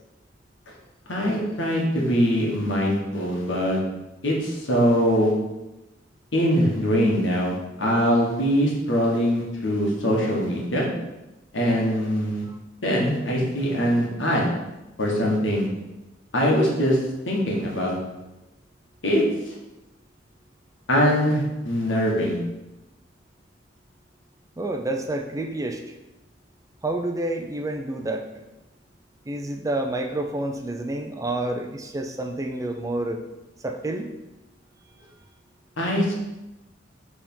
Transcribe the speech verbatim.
I try to be mindful, but it's so ingrained now. I'll be scrolling through social media and then I see an ad for something I was just thinking about. It's unnerving. Oh, that's the creepiest. How do they even do that? Is it the microphones listening or is just something more subtle? I